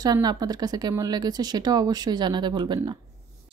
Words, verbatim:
রান্না আপনাদের কাছে কেমন লেগেছে সেটাও অবশ্যই জানাতে ভুলবেন না।